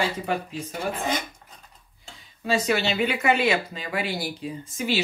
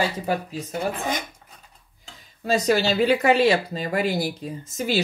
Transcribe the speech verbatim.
Подписываться. У нас сегодня великолепные вареники с вишней.